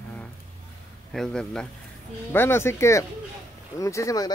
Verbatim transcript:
Ah, es verdad. Sí. Bueno, así que muchísimas gracias.